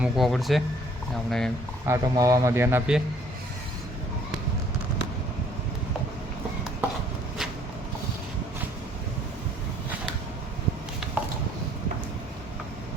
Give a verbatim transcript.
મૂકવો પડશે. આપણે આટો મારવામાં ધ્યાન આપીએ.